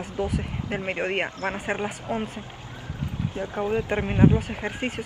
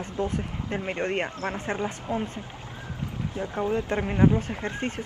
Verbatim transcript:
las doce del mediodía, van a ser las once. Yo acabo de terminar los ejercicios